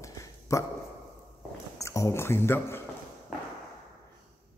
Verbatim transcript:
But all cleaned up.